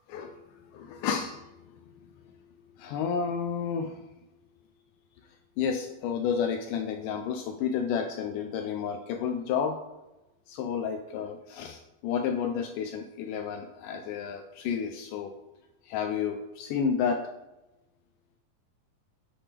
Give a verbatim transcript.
Uh, yes, oh, those are excellent examples. So Peter Jackson did the remarkable job. So like, uh, what about the Station Eleven as a series? So have you seen that?